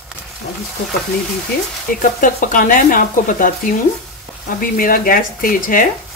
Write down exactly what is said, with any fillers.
अब इसको पकने दीजिए। ये कब तक पकाना है मैं आपको बताती हूँ। अभी मेरा गैस तेज है